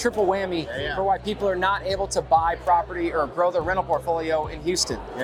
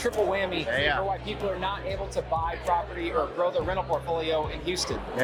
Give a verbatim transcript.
triple whammy yeah, yeah. for why people are not able to buy property or grow their rental portfolio in Houston. Yeah.